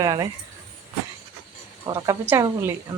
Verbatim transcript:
ആണ് ഉറക്കപ്പിച്ചാണ് പുള്ളി.